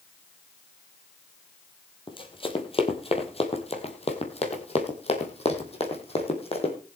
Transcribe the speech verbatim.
(no speech)